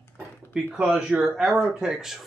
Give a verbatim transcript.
because your Aerotex